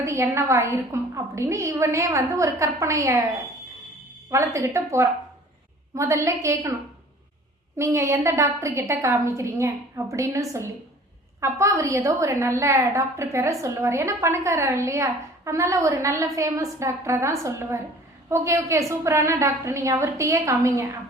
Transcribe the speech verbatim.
அது என்னவா இருக்கும் அப்படின்னு இவனே வந்து ஒரு கற்பனையை வளர்த்துக்கிட்டு போகிறான். முதல்ல கேட்கணும், நீங்கள் எந்த டாக்டர்கிட்ட காமிக்கிறீங்க அப்படின்னு சொல்லி. அப்போ அவர் ஏதோ ஒரு நல்ல டாக்டர் பேரை சொல்லுவார். ஏன்னா பணக்காரர் இல்லையா, அதனால் ஒரு நல்ல ஃபேமஸ் டாக்டரை தான் சொல்லுவார். ஓகே ஓகே சூப்பரான டாக்டர், நீங்கள் அவர்கிட்டயே காமிங்க.